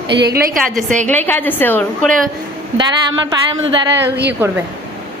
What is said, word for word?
এই এগুলাই কাজ আছে, এগুলাই কাজ আছে ওর করে। দাঁড়া আমার পায়ের মধ্যে দাঁড়া ইয়ে করবে।